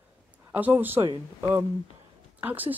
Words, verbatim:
as I was saying, um, Axis